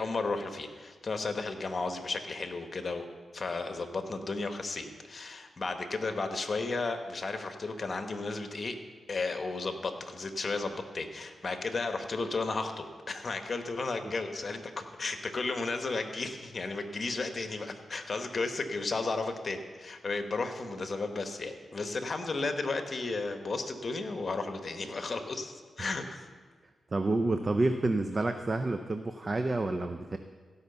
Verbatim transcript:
اول مره اروح له فيها. قلت له انا داخل الجامعه عاوز يبقى شكلي حلو وكده، فظبطنا الدنيا وخسيت. بعد كده بعد شويه مش عارف رحت له كان عندي مناسبه ايه آه وظبطت، كنت زدت شويه ظبطت تاني. بعد كده رحت له قلت له انا هخطب بعد كده قلت له انا هتجوز. قال لي انت كل مناسبه هتجيلي يعني ما تجيليش بقى تاني بقى، خلاص اتجوزتك مش عاوز اعرفك تاني، بروح في المناسبات بس يعني. بس الحمد لله دلوقتي بوظت الدنيا وهروح له تاني بقى خلاص. طب والطبيخ بالنسبة لك سهل؟ بتطبخ حاجة ولا بتتعب؟